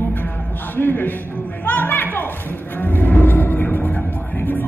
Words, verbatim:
Siga,